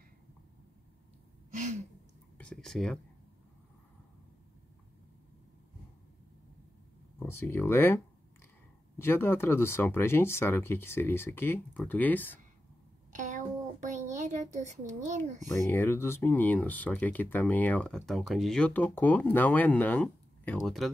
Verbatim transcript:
Bisa iksi ya. Conseguiu ler? Já dá a tradução pra gente, Sara, o que que seria isso aqui em português? É o banheiro dos meninos. Banheiro dos meninos, só que aqui também é, tá o kanji de otoko, não é nan, é outra